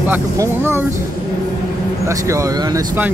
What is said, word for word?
Back at Portman Road. Let's go. And there's flame